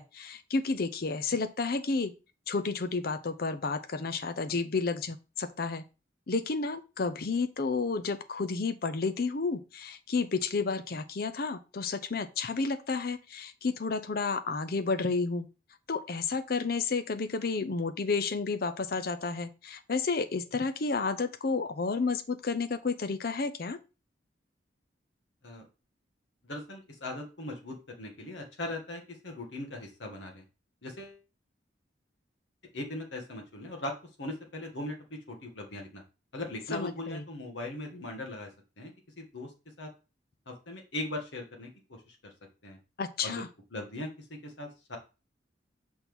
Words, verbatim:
क्योंकि देखिए ऐसे लगता है कि छोटी-छोटी बातों पर बात करना शायद अजीब भी लग जा सकता है। लेकिन ना कभी तो जब खुद ही पढ़ लेती हूँ कि पिछली बार क्या किया था, तो सच में अच्छा भी लगता है कि थोड़ा-थोड़ा आगे बढ़ रही हूँ। तो ऐसा करने से कभी-कभी मोटिवेशन भी वापस आ जाता है। वैसे इस तरह की आदत को और मजबूत करने का कोई तरीका है क्या? अ, दरअसल इस आदत को मजबूत करने के लिए अच्छा रहता है कि इसे रूटीन का हिस्सा बना लें। जैसे एक दिन में तय समय चुन लें और रात को सोने से पहले दो मिनट अपनी छोटी उपलब्धियाँ लिखना। अगर लिखना भी समझ भूल जाएँ गई। तो मोबाइल में रिमाइंडर लगा सकते हैं कि किसी दोस्त के साथ हफ्ते में एक बार शेयर करने की कोशिश कर सकते हैं। और अच्छा। जब उपलब्धियाँ किसी के साथ सा